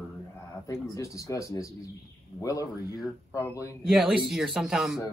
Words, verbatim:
I think we were just discussing this. Well over a year, probably. Yeah, at least, least a year. Sometime. So